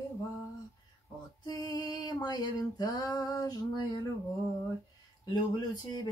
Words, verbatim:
О, ты моя винтажная любовь, люблю тебя.